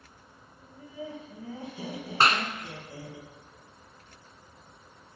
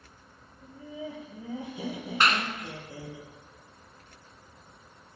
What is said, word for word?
(no speech)